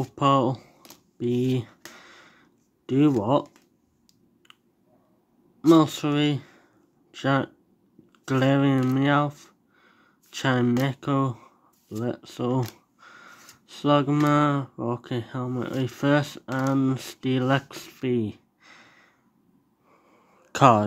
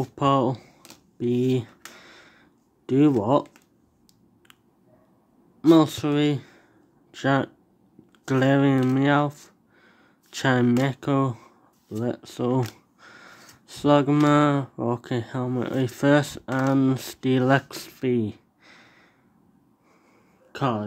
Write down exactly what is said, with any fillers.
Paul B. Do what? Mulsery, Jack, Glaring Meowth, Chimeco, Bledsoe, Slugma, Rocket Helmet Reverse, and Steelix V card.